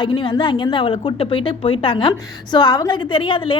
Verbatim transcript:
அக்னி வந்து அங்கேருந்து அவளை கூப்பிட்டு போயிட்டு போயிட்டாங்க. ஸோ அவங்களுக்கு தெரியாது இல்லையா